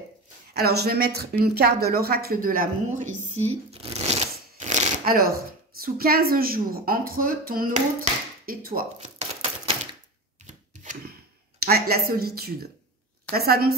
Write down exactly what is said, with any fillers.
Alors, je vais mettre une carte de l'oracle de l'amour ici. Alors, sous quinze jours, entre ton autre et toi. Ouais, la solitude. Ça s'annonce